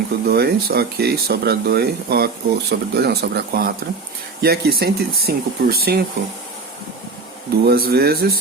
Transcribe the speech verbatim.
dois, ok, sobra dois, ou sobra dois, não, sobra quatro. E aqui cento e cinco por cinco, duas vezes,